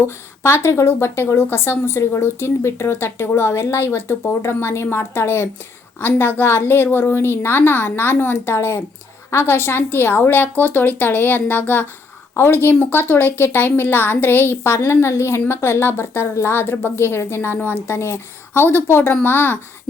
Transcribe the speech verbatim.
ಪಾತ್ರೆಗಳು, ಬಟ್ಟೆಗಳು, ಕಸ ಮುಸುರಿಗಳು, ತಿಂದುಬಿಟ್ಟಿರೋ ತಟ್ಟೆಗಳು ಅವೆಲ್ಲ ಇವತ್ತು ಪೌಡ್ರಮ್ಮನೇ ಮಾಡ್ತಾಳೆ ಅಂದಾಗ ಅಲ್ಲೇ ಇರುವ ರೋಹಿಣಿ ನಾನಾ ನಾನು ಅಂತಾಳೆ. ಆಗ ಶಾಂತಿ ಅವಳು ಯಾಕೋ ತೊಳಿತಾಳೆ ಅಂದಾಗ ಅವಳಿಗೆ ಮುಖ ತೊಳೆಯೋಕ್ಕೆ ಟೈಮ್ ಇಲ್ಲ, ಅಂದರೆ ಈ ಪಾರ್ಲರ್ನಲ್ಲಿ ಹೆಣ್ಮಕ್ಳೆಲ್ಲ ಬರ್ತಾರಲ್ಲ ಅದ್ರ ಬಗ್ಗೆ ಹೇಳಿದೆ ನಾನು ಅಂತಾನೆ. ಹೌದು ಪೌಡ್ರಮ್ಮ,